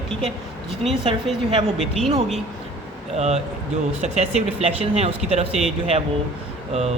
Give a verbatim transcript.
ठीक है। जितनी सरफेस जो है वो बेहतरीन होगी, जो सक्सेसिव रिफ्लेक्शन हैं उसकी तरफ से जो है वो